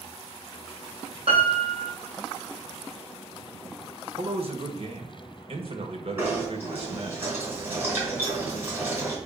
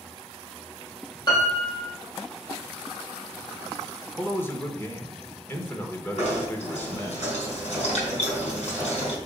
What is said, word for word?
Polo is a good game, infinitely better than vigorous men.